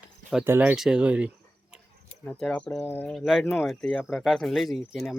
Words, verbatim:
અત્યારે લાઇટ છે જોઈ રહી. અત્યારે આપણે લાઇટ ન હોય તો એ આપણે કારખાને લઈ જઈએ કે એને